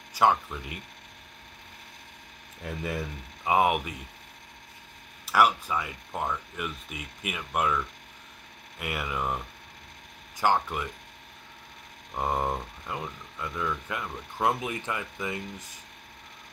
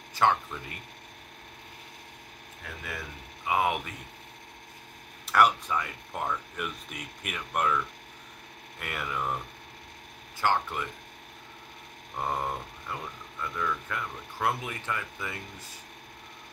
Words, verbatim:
chocolatey, and then all the outside part is the peanut butter and uh, chocolate. Uh, I would, they're kind of a crumbly type things.